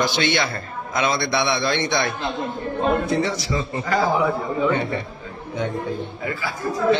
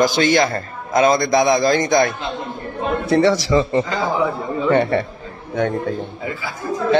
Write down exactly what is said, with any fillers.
অবশ্যই ইয়া হ্যাঁ আর আমাদের দাদা জয়নি তাই চিনতে পারছো হ্যাঁ হ্যাঁ জয়নি তাই